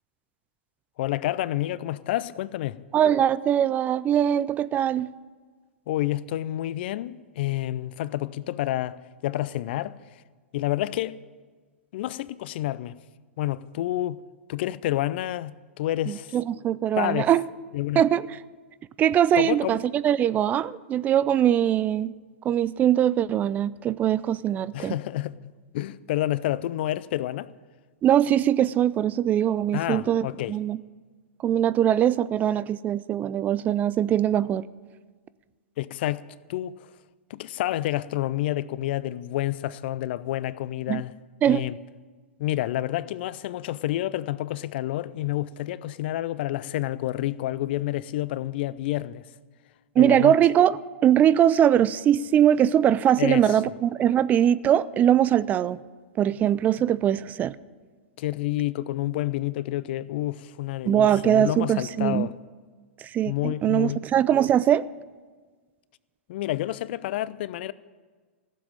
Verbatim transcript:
Hola Carla, mi amiga, ¿cómo estás? Cuéntame. Hola, Seba, bien, ¿tú qué tal? Hoy yo estoy muy bien, em, falta poquito para ya para cenar y la verdad es que no sé qué cocinarme. Bueno, tú, tú que eres peruana, tú Yo eres, no soy peruana. sabes, de alguna... ¿Qué cosa hay en ¿Cómo, tu casa? Yo cómo? te digo, ¿ah? Yo te digo con mi, con mi instinto de peruana, que puedes cocinarte. Perdón, espera, ¿tú no eres peruana? No, sí, sí que soy, por eso te digo, con mi instinto Ah, de ok. peruana. Con mi naturaleza peruana, quise decir, bueno, igual suena, se entiende mejor. Exacto. ¿Tú, tú qué sabes de gastronomía, de comida, del buen sazón, de la buena comida? Eh, mira, la verdad que no hace mucho frío, pero tampoco hace calor y me gustaría cocinar algo para la cena, algo rico, algo bien merecido para un día viernes en Mira, la algo noche. rico, rico, sabrosísimo y que es súper fácil, en verdad, Eso. porque es rapidito, el lomo saltado, por ejemplo, eso te puedes hacer. Qué rico, con un buen vinito creo que, uff, una Buah, delicia. Un queda lomo súper, sí. saltado. Sí, Muy, un lomo muy... saltado. ¿Sabes cómo se hace? Mira, yo lo sé preparar de manera...